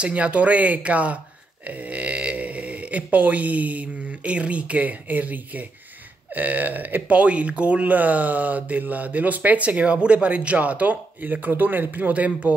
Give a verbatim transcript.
segnato Reca eh, e poi Enrique, Enrique. Eh, e poi il gol del, dello Spezia, che aveva pure pareggiato. Il Crotone nel primo tempo